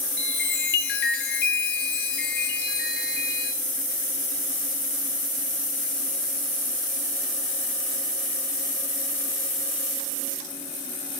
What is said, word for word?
(no speech)